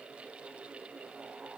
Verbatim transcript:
(no speech)